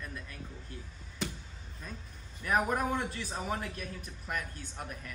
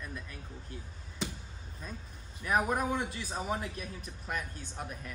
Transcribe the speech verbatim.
and the ankle here. Okay. Now what I want to do is I want to get him to plant his other hand.